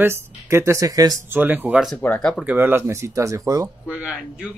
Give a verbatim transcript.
¿Qué T C Gs suelen jugarse por acá? Porque veo las mesitas de juego. Juegan Yu-Gi-Oh!